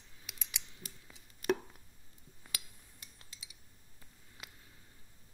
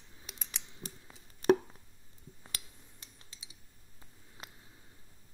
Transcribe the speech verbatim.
(no speech)